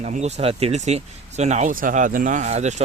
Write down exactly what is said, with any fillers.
ನಮಗೂ ಸಹ ತಿಳಿಸಿ. ಸೊ ನಾವು ಸಹ ಅದನ್ನು ಆದಷ್ಟು